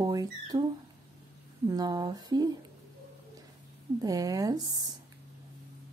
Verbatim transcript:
oito, nove, dez,